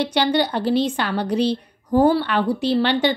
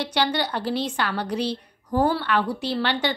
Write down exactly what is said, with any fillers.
चंद्र अग्नि सामग्री होम आहुति मंत्र